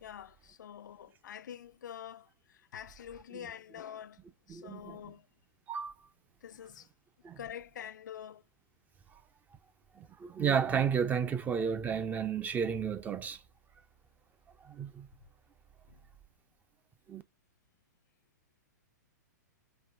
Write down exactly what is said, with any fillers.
Yeah, so I think uh, absolutely, and uh, so this is correct, and uh, Yeah, thank you. Thank you for your time and sharing your thoughts.